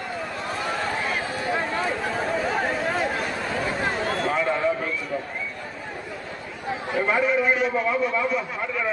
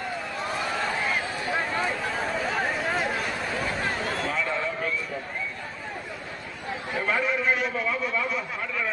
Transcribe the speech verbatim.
மாடு அதான் பேசுறோம். மாடு வாங்க வாங்க வாங்க மாடு